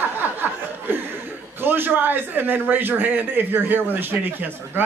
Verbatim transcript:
Close your eyes and then raise your hand if you're here with a shitty kisser. Go